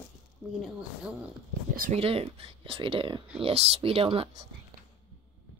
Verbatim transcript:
We know, I know. Yes, we do. Yes, we do. Yes, we do. That.